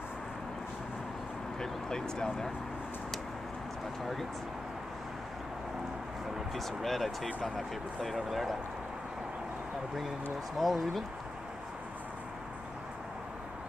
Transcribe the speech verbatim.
Paper plates down there. That's my targets. Got a little piece of red I taped on that paper plate over there to kind of bring it in a little smaller even.